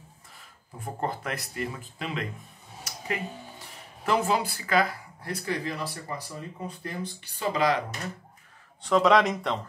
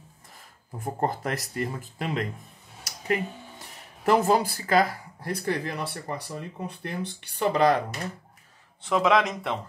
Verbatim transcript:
Eu vou cortar esse termo aqui também. Ok? Então vamos ficar, reescrever a nossa equação ali com os termos que sobraram, né? Sobraram então.